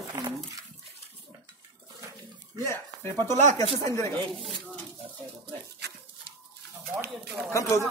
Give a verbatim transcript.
Yeah. Patullah, कैसे sign करेगा? Come closer.